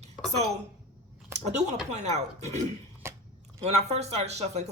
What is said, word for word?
So I do want to point out, when I first started shuffling,